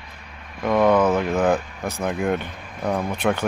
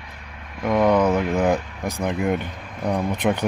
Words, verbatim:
Oh, look at that. That's not good. Um, we'll try clicking.